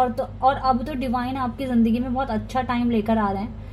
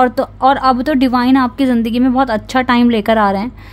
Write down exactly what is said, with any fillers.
और तो और अब तो डिवाइन आपकी ज़िंदगी में बहुत अच्छा टाइम लेकर आ रहे हैं।